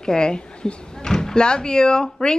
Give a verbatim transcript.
Okay. Love you. Ring.